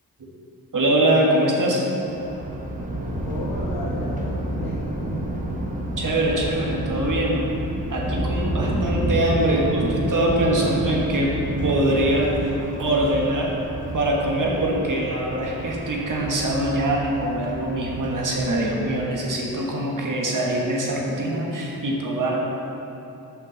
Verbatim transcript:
Hola, hola, ¿cómo estás? Hola, Jesús, bien, ¿y tú? Chévere, chévere, todo bien. Aquí con bastante hambre. Justo estaba pensando en qué podría ordenar para comer porque la verdad es que estoy cansado ya de comer lo mismo en la cena. Dios mío, necesito como que salir de esa rutina y probar